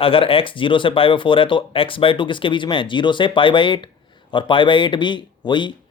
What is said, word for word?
अगर x zero से pi by four है तो x बाई टू किसके बीच में है, जीरो से पाई बाई एट, और पाई बाई एट भी वही